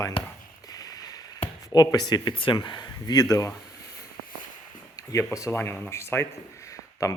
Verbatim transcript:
лайнера. В описі під цим відео є посилання на наш сайт. Там